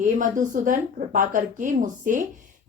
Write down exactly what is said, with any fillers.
हे मधुसूदन, कृपा करके मुझसे